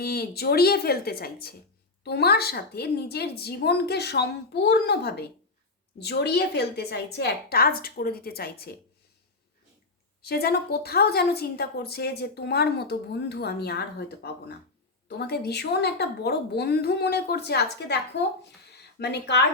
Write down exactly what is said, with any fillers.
জড়িয়ে ফেলতে চাইছে, তোমার সাথে নিজের জীবনকে সম্পূর্ণভাবে জড়িয়ে ফেলতে চাইছে, অ্যাটাচড করে দিতে চাইছে। সে যেন কোথাও যেন চিন্তা করছে যে তোমার মতো বন্ধু আমি আর হয়তো পাবো না। তোমাকে ভীষণ একটা বড় বন্ধু মনে করছে। আজকে দেখো মানে কার্ড